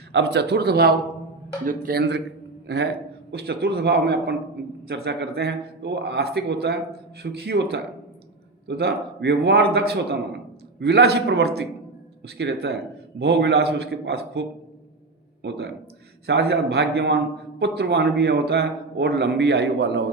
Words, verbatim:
अब चतुर्थ भाव जो केंद्र है, उस चतुर्थ भाव में अपन चर्चा करते हैं तो वो आस्तिक होता है, सुखी होता है, तथा तो व्यवहार दक्ष होता है, विलासी प्रवृत्ति उसकी रहता है, भोग विलास उसके पास खूब होता है, साथ ही साथ भाग्यवान, पुत्रवान भी होता है और लंबी आयु वाला होता है।